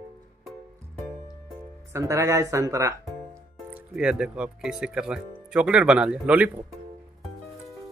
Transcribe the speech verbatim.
संतरा गाइस, संतरा। ये देखो आप कैसे कर रहे हैं, चॉकलेट बना लिया, लॉलीपॉप।